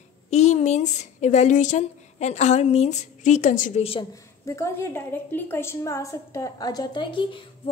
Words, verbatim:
E means evaluation and R means reconsideration. Because ये directly question में आ सकता है आ जाता है कि